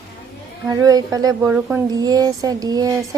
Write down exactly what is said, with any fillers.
আৰু এইফালে বৰষুণ দিয়ে আছে দিয়ে আছে